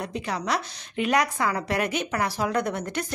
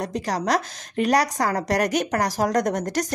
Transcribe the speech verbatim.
குழப்பிக்காமல் relax ஆன பிறகு இப்போ நான் சொல்கிறத வந்துட்டு